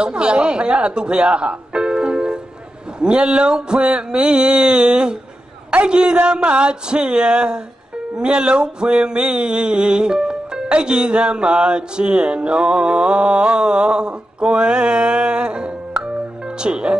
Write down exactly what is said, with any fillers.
ဖယားဖယားသူ့ဖယားဟာမျက်လုံးဖွင့်မင်းအဲ့ကြီးသမားချစ်ရမျက်လုံးဖွင့်မင်းအဲ့ကြီးသမားချစ်ရနော်ကိုယ်ချစ်ရ